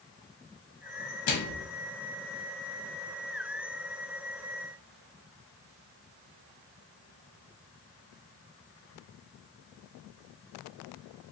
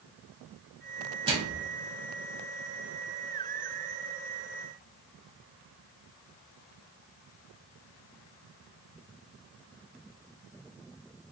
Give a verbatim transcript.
(no speech)